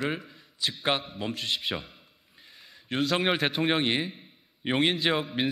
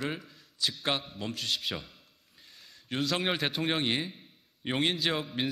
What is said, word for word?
를 즉각 멈추십시오. 윤석열 대통령이 용인 지역 민